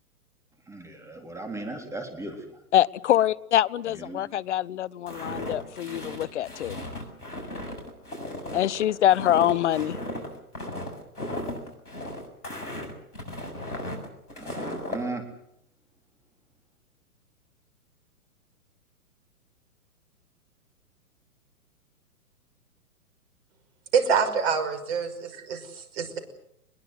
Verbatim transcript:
Yeah, well, I mean, that's that's beautiful. Uh, Corey, that one doesn't work. I got another one lined up for you to look at too. And she's got her own money. Mm. It's after hours. There's it's it's, it's